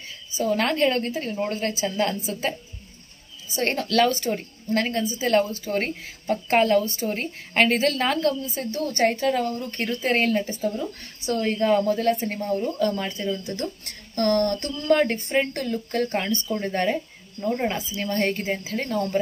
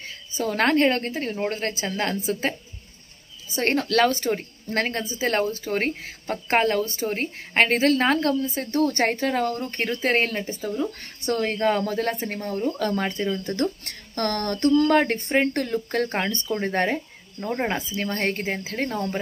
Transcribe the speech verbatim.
So ನಾನು ಹೇಳೋಗಿಂತ ನೀವು ನೋಡಿದ್ರೆ ಚಂದ ಅನ್ಸುತ್ತೆ. ಸೊ ಏನು ಲವ್ ಸ್ಟೋರಿ, ನನಗೆ ಅನ್ಸುತ್ತೆ ಲವ್ ಸ್ಟೋರಿ, ಪಕ್ಕಾ ಲವ್ ಸ್ಟೋರಿ. ಅಂಡ್ ಇದ್ರಲ್ಲಿ ನಾನು ಗಮನಿಸಿದ್ದು ಚೈತ್ರ ರಾವ್ ಅವರು ಕಿರುತೆರೆಯಲ್ಲಿ ನಟಿಸಿದವರು. ಸೊ ಈಗ ಮೊದಲ ಸಿನಿಮಾ ಅವರು ಮಾಡ್ತಿರುವಂಥದ್ದು. ತುಂಬಾ ಡಿಫ್ರೆಂಟ್ ಲುಕ್ ಅಲ್ಲಿ ಕಾಣಿಸ್ಕೊಂಡಿದ್ದಾರೆ. ನೋಡೋಣ ಸಿನಿಮಾ ಹೇಗಿದೆ ಅಂತ ಹೇಳಿ. ನವೆಂಬರ್